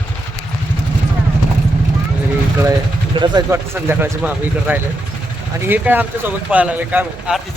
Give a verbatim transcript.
इकडे इकडंच आहे वाटतं संध्याकाळची मामी इकडे राहिले आणि हे काय आमच्यासोबत पळायला लागले काय आरती